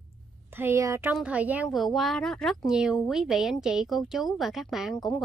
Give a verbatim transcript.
Thì trong thời gian vừa qua đó, rất nhiều quý vị anh chị, cô chú và các bạn cũng